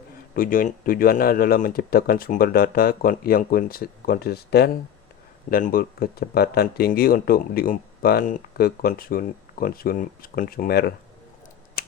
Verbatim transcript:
Tujuan, tujuannya adalah menciptakan sumber data yang konsisten dan berkecepatan tinggi untuk diumpan ke konsum, konsum, konsumer.